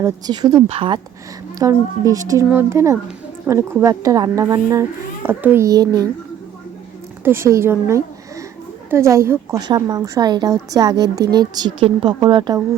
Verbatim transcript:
আর হচ্ছে শুধু ভাত, কারণ বৃষ্টির মধ্যে না মানে খুব একটা রান্না বান্নার অত ইয়ে নেই, তো সেই জন্যই। তো যাই হোক, কষা মাংস। আর এটা হচ্ছে আগের দিনের চিকেন পকোড়াটাও